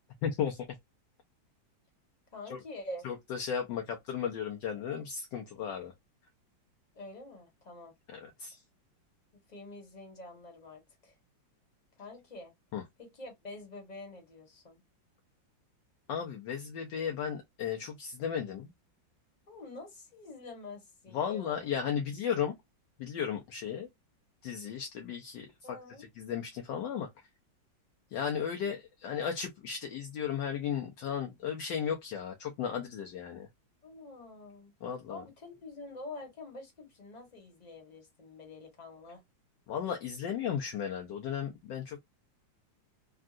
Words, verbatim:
Çok Kanki. çok da şey yapma, kaptırma diyorum kendine. Sıkıntılı abi. Öyle mi? Tamam. Evet. Filmi izleyince anlarım artık. Kanki. Hı. Peki ya Bez Bebeğe ne diyorsun? Abi Bez Bebe'ye ben e, çok izlemedim. Ama nasıl izlemezsin Valla ya? ya hani biliyorum. Biliyorum şeyi. Diziyi işte bir iki ufak Hı. tefek izlemiştim falan ama yani öyle hani açıp işte izliyorum her gün falan öyle bir şeyim yok ya. Çok nadirdir yani. Aa. Valla. Abi televizyonda o erken başka bir şey nasıl izleyebilirsin be delikanlı? Valla izlemiyormuşum herhalde. O dönem ben çok